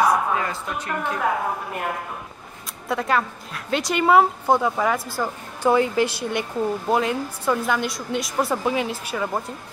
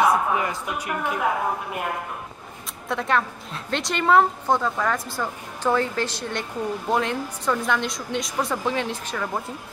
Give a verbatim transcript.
сточинки. Та така, вече имам фотоапарат, смисъл, той беше леко болен, смисъл не знам нещо, нещо просто бъгне, не искаше да работи.